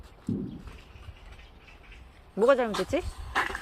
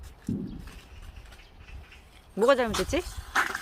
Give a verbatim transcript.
뭐가 잘못됐지?